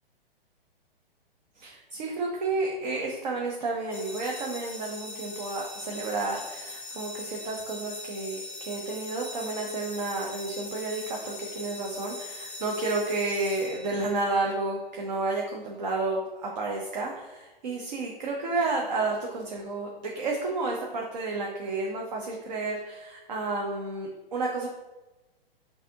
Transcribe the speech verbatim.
Sí, creo que, eh, eso también está bien, y voy a también darme un tiempo a celebrar como que ciertas cosas que que he tenido, también hacer una revisión periódica, porque tienes razón, no quiero que de la nada algo que no haya contemplado aparezca. Y sí, creo que voy a a dar tu consejo de que es como esta parte de la que es más fácil creer, am, una cosa